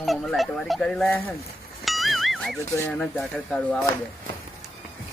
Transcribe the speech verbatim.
લાટવારી કરી લાયા હે આજે તો એને જાકર કાઢું આવા દે.